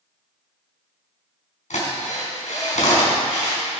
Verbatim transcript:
(no speech)